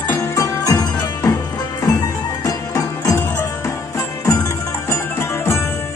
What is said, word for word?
(no speech)